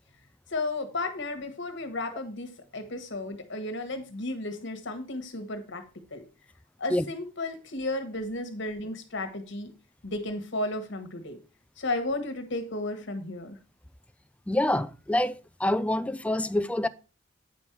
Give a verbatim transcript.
So, partner, before we wrap up this episode, uh, you know, let's give listeners something super practical. A Yeah. simple, clear business building strategy they can follow from today. So, I want you to take over from here. Yeah, like I would want to first, before that,